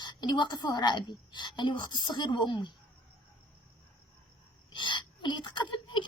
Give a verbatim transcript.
أنا واقف وراء أبي، أنا واخت الصغير وأمي، وليت قبل ما